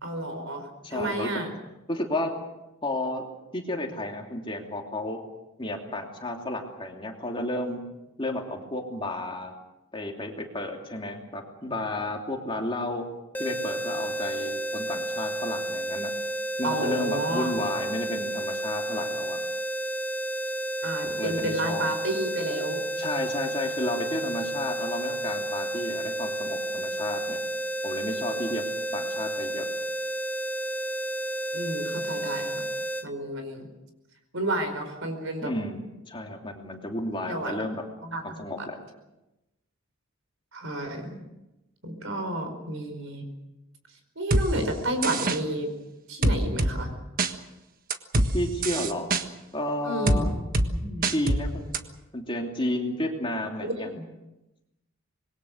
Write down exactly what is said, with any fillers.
เอาเหรอใช่ทำไมอ่ะรู้สึกรู้สึกว่าพอที่เที่ยวในไทยนะคุณเจมส์พอเขามีแบบต่างชาติฝรั่งอะไรอย่างเงี้ยเขาจะเริ่มเริ่มแบบเอาพวกบาร์ไปไปไปเปิดใช่ไหมแบบบาร์พวกร้านเหล้าที่ไปเปิดเพื่อเอาใจคนต่างชาติฝรั่งอะไรอย่างนั้นอ่ะมันอ๋อก็จะเริ่มแบบวุ่นวายไม่ได้เป็นธรรมชาติเท่าไหร่แล้วอะอ่าผมก็เลยเป็นเป็นร้านไม่ได้ชอบ ปาร์ตี้ไปแล้วใช่ใช่ใช่คือเราไปเที่ยวธรรมชาติแล้วเราไม่ต้องการปาร์ตี้อยากได้ความสงบธรรมชาติเนี่ยผมเลยไม่ชอบที่เที่ยวต่างชาติไปเยอะอืมเข้าใจได้ค่ะมันมันวุ่นวายเนาะมันเป็นแบบอืมใช่ครับมันมันจะวุ่นวายมันเที่ยวอะไรจะเริ่มแบบบ้าความสงบแหละ ใช่ก็มีนี่นอกเหนือจากไต้หวันมีที่ไหนอีกไหมคะที่เที่ยวเหรอเออือมจีนนะคุณคุณเจนจีนเวียดนามอะไรโอ้ เงี้ย